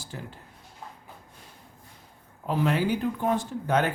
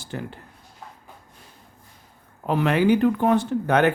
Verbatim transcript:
constant or magnitude constant, direction